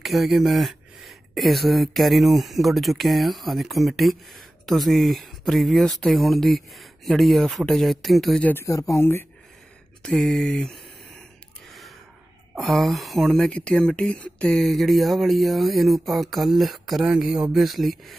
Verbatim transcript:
क्या कि मैं इस कैरी नूं गुड चुकिया आ देखो मिट्टी तुसी प्रीवियस ते हुण दी जिहड़ी आ फुटेज आई थिंक तुसी जज कर पाओगे। ते आ हुण मैं कीती है मिट्टी ते जिहड़ी आ वाली आ इहनूं आपां कल करांगे ओबवियसली